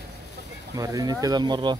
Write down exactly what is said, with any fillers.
وريني كده المرة.